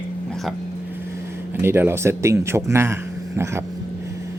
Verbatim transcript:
นะครับอันนี้เดี๋ยวเราเซตติ้งชกหน้านะครับ